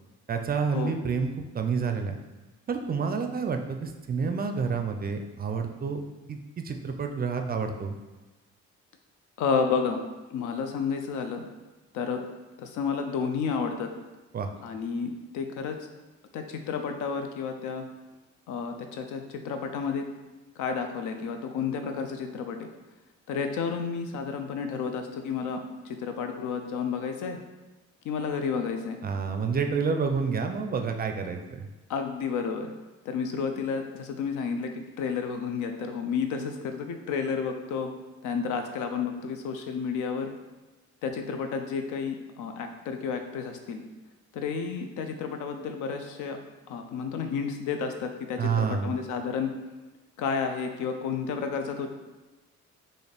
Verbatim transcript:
त्याचा हो. हल्ली प्रेम खूप कमी झालेला आहे. तर तुम्हाला काय वाटतं, की सिनेमाघरामध्ये आवडतो, की की चित्रपटगृहात आवडतो? अ, बघा, मला सांगायचं झालं, तर तसं मला दोन्ही आवडतात वाह! आणि ते खरंच त्या चित्रपटावर किंवा त्या अ, त्याच्या त्या चित्रपटामध्ये काय दाखवलंय किंवा तो कोणत्या प्रकारचा चित्रपट आहे. तर याच्यावरून मी साधारणपणे ठरवत असतो, की मला चित्रपटगृहात जाऊन बघायचं आहे, की मला घरी बघायचं आहे. हां, म्हणजे ट्रेलर बघून घ्या, मग बघा काय करायचंय. अगदी बरोबर. तर मी सुरुवातीला जसं तुम्ही सांगितलं, की ट्रेलर बघून घ्या. तर हो, मी तसंच करतो, की ट्रेलर बघतो. त्यानंतर आजकाल आपण बघतो, की सोशल मीडियावर त्या चित्रपटात जे काही अ, ॲक्टर किंवा ॲक्ट्रेस असतील, तर हेही त्या चित्रपटाबद्दल बऱ्याचशा अ, म्हणतो ना हिंट्स देत असतात, की त्या हां. चित्रपटामध्ये साधारण काय आहे किंवा कोणत्या प्रकारचा तो